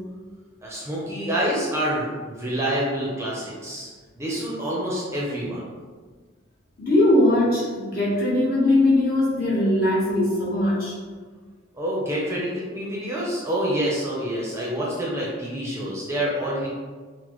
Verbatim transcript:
Uh, Smoky Eyes are reliable classics. They suit almost everyone. Do you watch Get Ready With Me videos? They relax me so much. Oh, get ready with me videos? Oh, yes, oh, yes. I watch them like T V shows. They are oddly